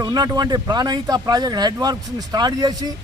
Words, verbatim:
ఉన్నటువంటి Pranahita project head వర్క్స్ని start చేసి